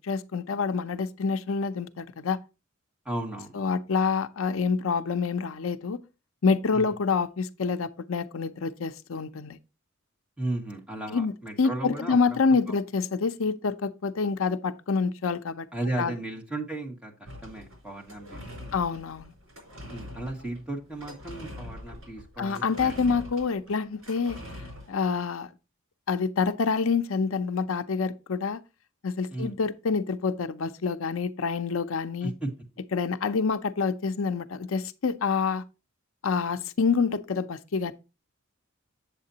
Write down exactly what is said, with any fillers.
చేసుకుంటే వాడు మన డెస్టినేషన్‌లోనే దింపుతాడు కదా! సో, అవునవును. అట్లా ఆహ్, ఏం ప్రాబ్లమ్ ఏం రాలేదు. మెట్రోలో హ్మ్. కూడా ఆఫీస్‌కెళ్ళేటప్పుడు నాకు నిద్రొచ్చేస్తూ ఉంటుంది. హుహు. అలా సీట్ సీట్ మెట్రోలో గూడా దొరికితే మాత్రం అప్పుడప్పుడు నిద్రొచ్చేస్తది. సీట్ దొరకకపోతే ఇంకా అది పట్టుకొని ఉంచోవాలి కాబట్టి అదే. అదే. రాదు. నిల్చుంటే ఇంకా కష్టమే పవర్ నాప్ తీసుకోవడం. అవునవును. హ్మ్. అలా సీట్ దొరికితే మాత్రం పవర్ నాప్ ఆ! తీసుకోవడానికి అంటే అది మాకు ప్రయత్నిస్తారా? ఎట్లా అంటే ఆహ్, అది తరతరాల నుంచి అంతంట. మా తాతయ్య గారికి కూడా అసలు హ్మ్. సీట్ దొరికితే నిద్రపోతారు. బస్‌లో గానీ, ట్రైన్‌లో గానీ, ఎక్కడైనా. అది మాకట్లా వచ్చేసిందనమాట. జస్ట్ ఆహ్, ఆ స్వింగ్ ఉంటది కదా! బస్‌కి గాని